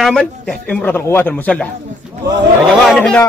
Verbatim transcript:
عمل تحت إمرة القوات المسلحة. يا جماعة نحن